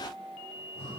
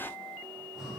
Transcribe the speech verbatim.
(no speech)